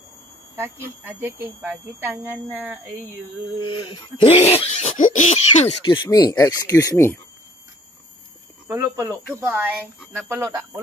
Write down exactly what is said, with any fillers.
Kaki aja ke bagi tangan nak. Excuse me, excuse me. Peluk-peluk. Goodbye. Nak peluk tak?